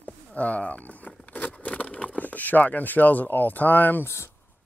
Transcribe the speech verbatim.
Um, shotgun shells at all times.